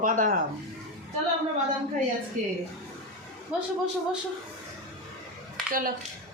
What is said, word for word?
বাদাম, চলো আমরা বাদাম খাই আজকে। বসো বসো বসো, চলো।